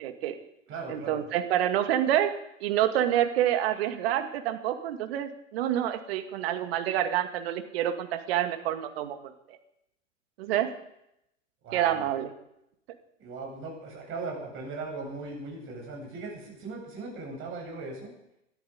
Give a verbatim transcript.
que, que, claro, entonces, claro. Para no ofender y no tener que arriesgarte tampoco, entonces, no, no, estoy con algo mal de garganta, no les quiero contagiar, mejor no tomo con usted. Entonces, wow. Queda amable. Wow, no, pues acabo de aprender algo muy, muy interesante. Fíjate, si, si, me, si me preguntaba yo eso,